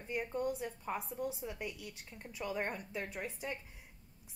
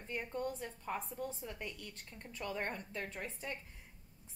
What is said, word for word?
vehicles if possible so that they each can control their own their joystick.